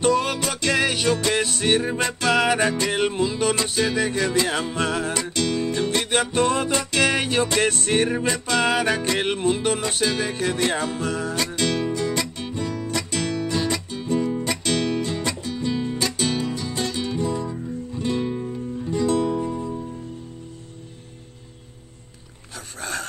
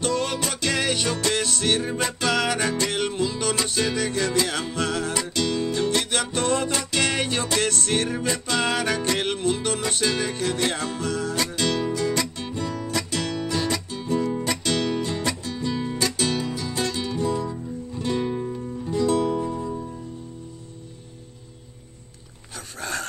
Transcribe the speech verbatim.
todo aquello que sirve para que el mundo no se deje de amar. Envidio a todo aquello que sirve para que el mundo no se deje de amar. All right.